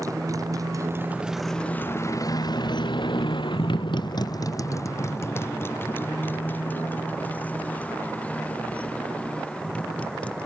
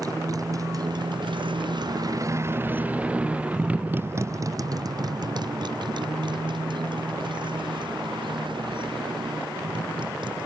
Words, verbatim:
(no speech)